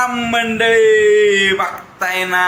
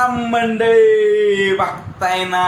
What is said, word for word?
मंडळी बघताय ना